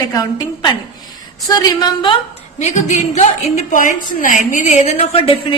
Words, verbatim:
Accounting పని. So remember, మీకు దీంట్లో ఇన్ని పాయింట్స్ ఉన్నాయి. మీరు ఏదైనా ఒక డెఫినేషన్